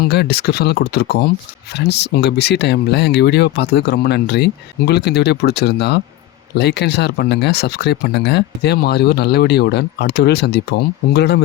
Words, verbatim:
நாங்கள் டிஸ்கிரிப்ஷனில் கொடுத்துருக்கோம். ஃப்ரெண்ட்ஸ், உங்கள் பிஸி டைமில் எங்கள் வீடியோவை பார்த்ததுக்கு ரொம்ப நன்றி. உங்களுக்கு இந்த வீடியோ பிடிச்சிருந்தா லைக் அண்ட் ஷேர் பண்ணுங்கள், சப்ஸ்கிரைப் பண்ணுங்கள். இதே மாதிரி ஒரு நல்ல வீடியோவுடன் அடுத்த வீடியோவில் சந்திப்போம். உங்களிடம்